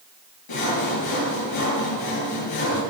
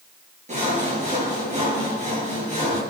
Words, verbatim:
(no speech)